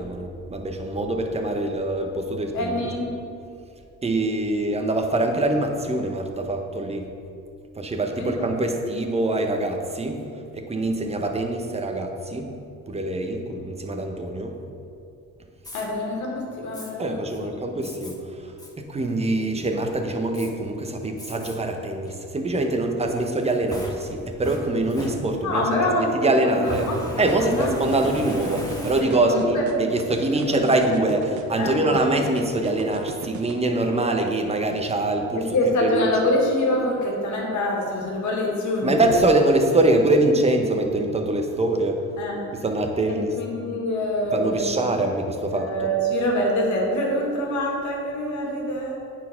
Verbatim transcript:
Vabbè, c'è un modo per chiamare il, il posto del Amy. E andava a fare anche l'animazione, Marta ha fatto lì. Faceva il tipo il campo estivo ai ragazzi e quindi insegnava tennis ai ragazzi, pure lei, insieme ad Antonio. Eh, facevano il campo estivo. E quindi cioè, Marta diciamo che comunque sa, sa giocare a tennis, semplicemente non, ha smesso di allenarsi, e però è come in ogni sport, no, se smetti di allenare, eh, mo si sta sfondando di nuovo, però dico, mi hai chiesto chi vince tra i due, Antonio non ha mai smesso di allenarsi, quindi è normale che magari c'ha il pulso. Sì, è stato un lavoro Ciro perché non è perso, sono un po' lezioni. Ma infatti sto vedendo le storie che pure Vincenzo mette ogni tanto le storie, eh. che stanno a tennis, quindi, eh, fanno pisciare a me questo fatto. Eh, Ciro perde sempre l'ultima parte.